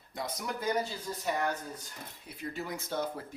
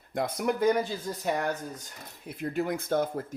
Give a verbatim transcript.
Now, some advantages this has is if you're doing stuff with the